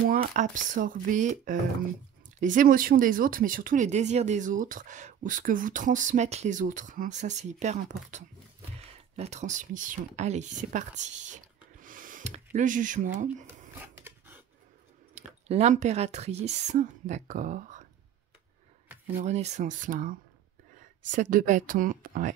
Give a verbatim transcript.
moins absorber euh, les émotions des autres, mais surtout les désirs des autres, ou ce que vous transmettent les autres. Hein. Ça, c'est hyper important. La transmission. Allez, c'est parti. Le jugement. L'impératrice. D'accord. Il y a une renaissance là. Sept de bâton. Ouais.